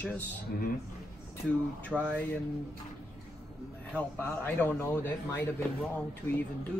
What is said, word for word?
mm-hmm. to try and help out. I don't know, that might have been wrong to even do